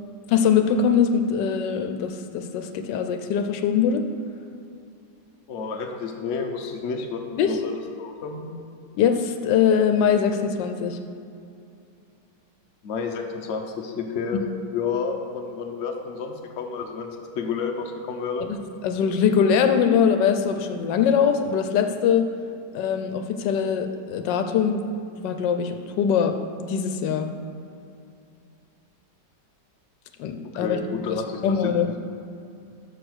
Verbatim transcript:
Hast du mitbekommen, dass, mit, äh, dass, dass das G T A sechs wieder verschoben wurde? Oh, heftig. Nee, wusste ich nicht. Wann wann Nicht? soll das rauskommen? Jetzt äh, Mai sechsundzwanzig. Mai sechsundzwanzig, okay. Ja, wann, wann wäre es denn sonst gekommen? Also wenn es jetzt regulär rausgekommen wäre? Also regulär genau, da weiß glaube ich schon lange raus, aber das letzte ähm, offizielle äh, Datum war, glaube ich, Oktober dieses Jahr. Und, aber Okay, ich gut, dann das hat sich das bekommen jetzt wurde.